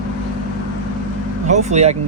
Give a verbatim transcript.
Hopefully I can